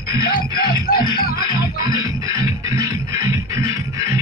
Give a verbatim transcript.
(no speech)